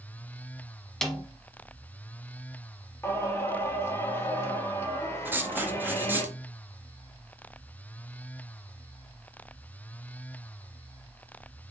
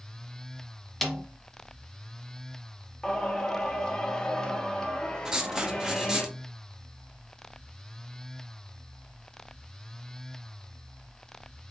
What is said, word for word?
(no speech)